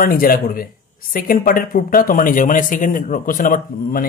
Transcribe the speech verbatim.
নিজেরা করবে। সেকেন্ড পার্টের প্রুফটা তোমরা নিজে মানে সেকেন্ড কোশ্চেন নাম্বার মানে